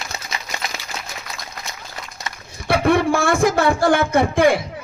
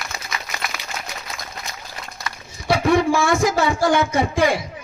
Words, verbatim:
तो फिर माँ से वार्तालाप करते हैं।